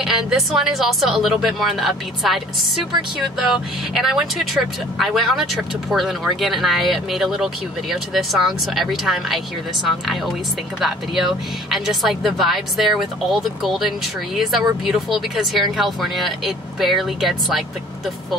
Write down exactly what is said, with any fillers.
And this one is also a little bit more on the upbeat side. Super cute though. And I went to a trip to, I went on a trip to Portland, Oregon, and I made a little cute video to this song. So every time I hear this song, I always think of that video and just like the vibes there with all the golden trees that were beautiful, because here in California, it barely gets like the, the full